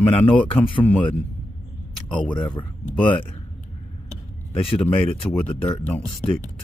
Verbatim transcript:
I mean, I know it comes from mudding or whatever, but they should have made it to where the dirt don't stick